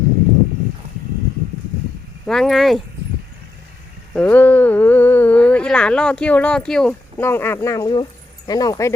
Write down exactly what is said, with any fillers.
ว่าไงเอออีหลานรอคิวรอคิวน้องอาบน้ำอยู่ให้น้องไป